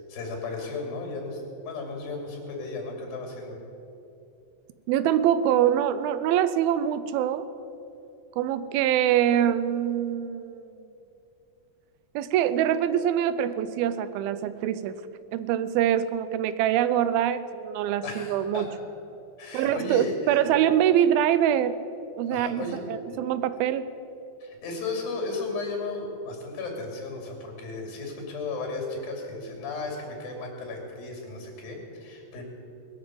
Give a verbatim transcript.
se desapareció, ¿no? Ya no, bueno, al menos yo ya no supe de ella, ¿no? ¿Qué andaba haciendo? Yo tampoco, no, no, no la sigo mucho, como que... mm, es que de repente soy medio prejuiciosa con las actrices, entonces como que me caía gorda, entonces no la sigo mucho. Pero, esto, Oye, pero salió en Baby Driver, o sea, ajá, es, oye, es un buen papel. eso, eso, eso me ha llamado bastante la atención, o sea, porque sí he escuchado a varias chicas que dicen, ah, es que me cae mal tal actriz, que no sé qué,